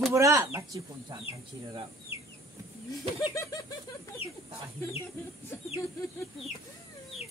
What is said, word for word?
부부라 마치 본찬 단치래라.